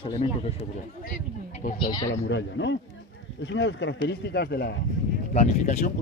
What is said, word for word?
elementos de seguridad, contra la muralla, ¿no? Es una de las características de la planificación